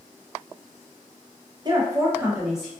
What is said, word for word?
There are four companies